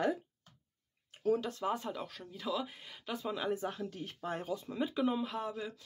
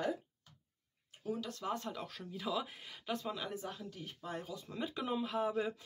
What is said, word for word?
Und das war es halt auch schon wieder. Das waren alle Sachen, die ich bei Rossmann mitgenommen habe.